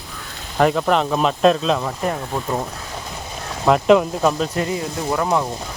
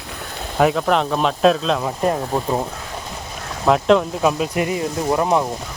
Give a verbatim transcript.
அதுக்கப்புறம் அங்கே மட்டை இருக்குல்ல, மட்டை அங்கே போட்டுருவோம். மட்டை வந்து கம்பல்சரி வந்து உரமாகும்.